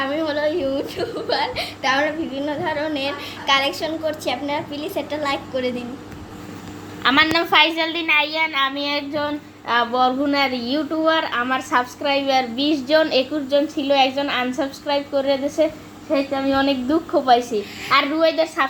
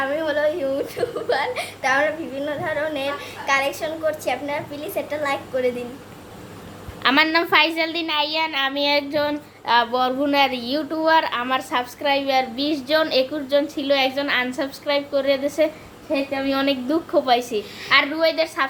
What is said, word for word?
আমি হলো ইউটিউবার, তা আমরা বিভিন্ন ধরনের কালেকশন করছি, আপনারা প্লিজ একটা লাইক করে দিন। আমার নাম ফাইজালদিন আইয়ান, আমি একজন বরগুনার ইউটিউবার। আমার সাবস্ক্রাইবার বিশ জন একুশ জন ছিল, একজন আনসাবস্ক্রাইব করে দিয়েছে, সেটা আমি অনেক দুঃখ পাইছি। আর রুয়াইদের